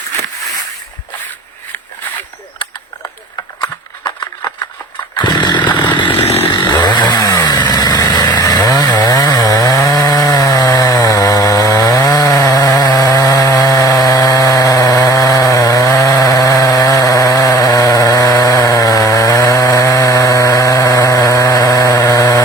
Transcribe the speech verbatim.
(no speech)